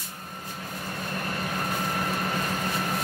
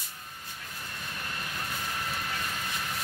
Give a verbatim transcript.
(no speech)